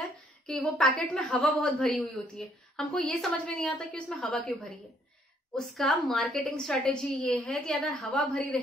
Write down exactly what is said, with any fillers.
कि वो पैकेट में हवा बहुत भरी हुई होती है, हमको ये समझ में नहीं आता कि उसमें हवा क्यों भरी है। उसका मार्केटिंग स्ट्रेटेजी ये है कि अगर हवा भरी